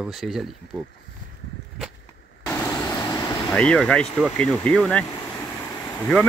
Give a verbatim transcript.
Pra vocês ali um pouco. Aí eu já estou aqui no rio, né? O rio